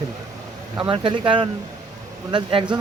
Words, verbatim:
কামারখালী কারণ ওনার একজন